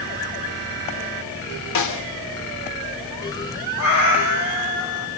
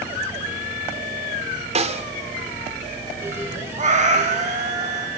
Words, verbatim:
(no speech)